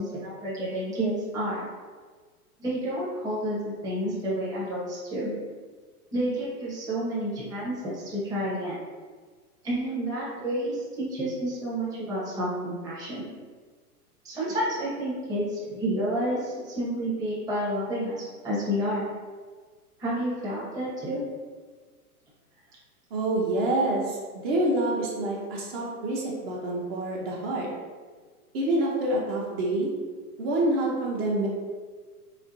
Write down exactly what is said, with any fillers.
and unforgiving kids are. They don't hold on to things the way adults do. They give you so many chances to try again. And in that ways teaches me so much about self-compassion. Sometimes I think kids heal us simply be, by loving us as we are. Have you felt that too? Oh, yes, their love is like a soft reset button for the heart. Even after a tough day, one hug from them